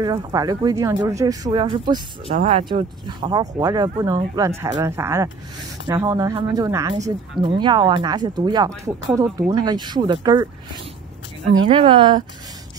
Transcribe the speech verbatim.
就是法律规定，就是这树要是不死的话，就好好活着，不能乱采乱伐的。然后呢，他们就拿那些农药啊，拿些毒药，偷偷偷毒那个树的根儿。你那个